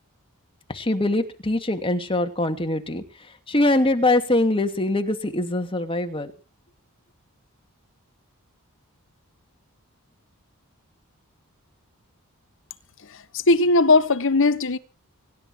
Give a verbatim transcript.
She believed teaching ensured continuity. She ended by saying legacy, legacy is a survival. Speaking about forgiveness during